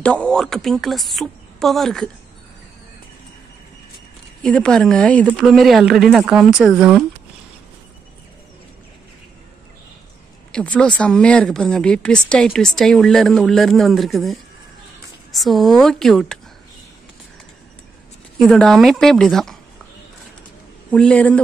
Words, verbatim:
Dark பிங்க்ல சூப்பராக இருக்கு. இது பாருங்க, இது ப்ளூமெரி ஆல்ரெடி நான் காமிச்சது தான். எவ்வளோ செம்மையாக இருக்குது பாருங்க. அப்படியே ட்விஸ்ட் ஆகி ட்விஸ்ட் ஆகி உள்ளே இருந்து உள்ளே இருந்து வந்திருக்குது. So cute. இதோட அமைப்பே இப்படி தான், உள்ளே இருந்து